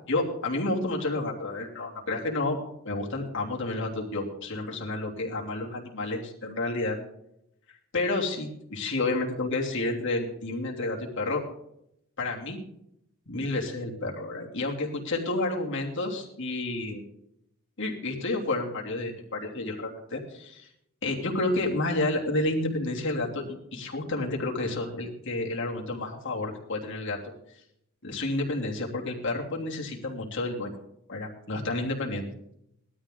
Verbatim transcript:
Yo, a mí me gustan mucho los gatos, ¿eh? No, no creas que no, me gustan, amo también los gatos. Yo soy una persona lo que ama los animales en realidad, pero sí, sí, obviamente tengo que decir entre el team entre gato y perro, para mí, mil veces el perro, ¿verdad? Y aunque escuché tus argumentos y, y- y estoy de acuerdo en varios de, en varios de ellos realmente, eh, yo creo que más allá de la, de la independencia del gato, y, y justamente creo que eso es el, que, el argumento más a favor que puede tener el gato su independencia, porque el perro pues necesita mucho del dueño, ¿verdad? No es tan independiente.